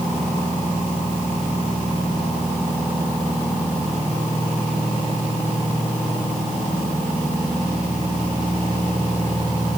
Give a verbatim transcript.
(no speech)